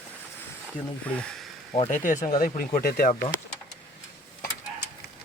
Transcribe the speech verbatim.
ఇప్పుడు ఒకటైతే వేసాం కదా, ఇప్పుడు ఇంకోటి అయితే వేద్దాం.